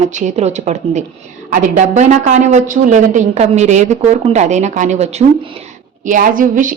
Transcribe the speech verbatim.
చేతిలో వచ్చి పడుతుంది. అది డబ్బైనా కానివచ్చు, లేదంటే ఇంకా మీరు ఏది కోరుకుంటే అదైనా కానివచ్చు. As you wish